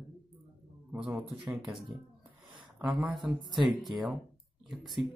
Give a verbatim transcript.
Potom otočujem ke zdi. A normálně ten celý díl, jak si